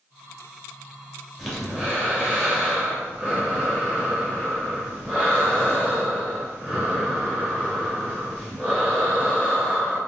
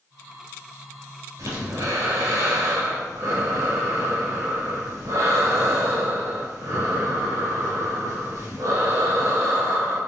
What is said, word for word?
(no speech)